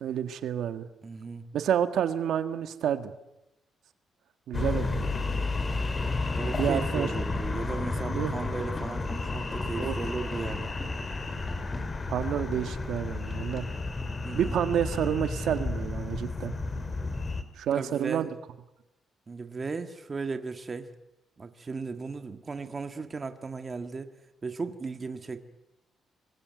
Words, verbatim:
Öyle bir şey vardı. Hı hı. Mesela o tarz bir maymun isterdim. Güzel olur. O Bir keyifli arkadaş olurdu. Ya da mesela bir olur. panda ile falan konuşmak da keyifli olurdu yani. Panda da değişik bir hayvan. Ondan Hı bir hı. pandaya sarılmak isterdim böyle yani cidden. Şu an Tabii sarılmam da ve korkuyorum. ve şöyle bir şey. Bak şimdi bunu konuyu konuşurken aklıma geldi ve çok ilgimi çekti.